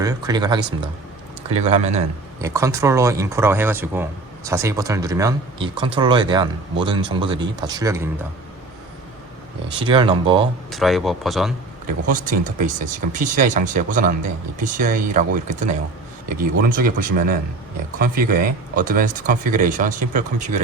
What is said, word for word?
클릭을 하겠습니다. 클릭을 하면은 예, 컨트롤러 인포라고 해가지고 자세히 버튼을 누르면 이 컨트롤러에 대한 모든 정보들이 다 출력이 됩니다. 예, 시리얼 넘버, 드라이버 버전, 그리고 호스트 인터페이스. 지금 피시아이 장치에 꽂아놨는데 피시아이라고 이렇게 뜨네요. 여기 오른쪽에 보시면은 예, configure에 Advanced Configuration, Simple Configuration